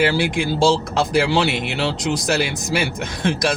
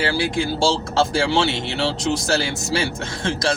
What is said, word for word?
they're making bulk of their money, you know, through selling cement because